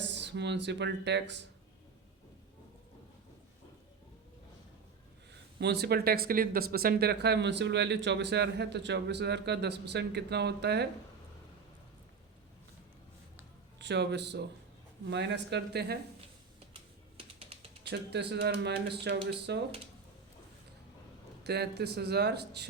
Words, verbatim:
Municipal tax, municipal tax के लिए दस परसेंट दे रखा है। म्युनिसिपल वैल्यू चौबीस हज़ार है, तो चौबीस हज़ार का दस परसेंट कितना होता है, चौबीस सौ। माइनस करते हैं, छत्तीस हज़ार माइनस चौबीस सौ, तैंतीस हज़ार